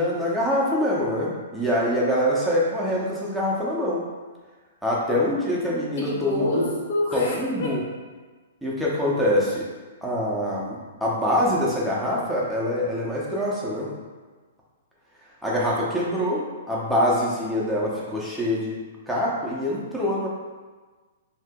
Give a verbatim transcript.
na garrafa mesmo, né? E aí a galera saía correndo com essas garrafas na mão. Até um dia que a menina tomou, tomou um bu. E o que acontece? A, a base dessa garrafa, ela, ela é mais grossa, né? A garrafa quebrou, a basezinha dela ficou cheia de caco e entrou na